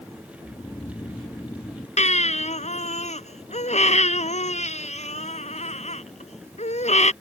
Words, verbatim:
(no speech)